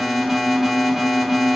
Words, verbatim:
(no speech)